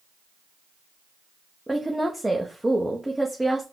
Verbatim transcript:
But he could not say a fool, because we asked